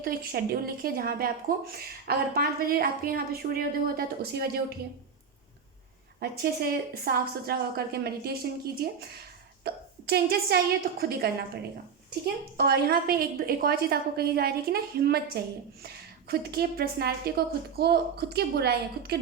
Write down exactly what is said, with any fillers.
तो एक शेड्यूल लिखिए जहाँ पे आपको अगर पाँच बजे आपके यहाँ पे सूर्योदय होता है तो उसी बजे उठिए, अच्छे से साफ़ सुथरा होकर के मेडिटेशन कीजिए। तो चेंजेस चाहिए तो खुद ही करना पड़ेगा, ठीक है। और यहाँ पे एक एक और चीज़ आपको कही जा रही है कि ना हिम्मत चाहिए, खुद के पर्सनालिटी को, खुद को खुद की बुराइयाँ, खुद के